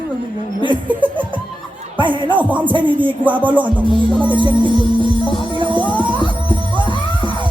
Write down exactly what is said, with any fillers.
ไปให้เล่าหอมใช้ดีๆกูว่าบอลลอนตรงนี้แล้วมันจะเช็คที่คุณหอมอีกแล้ว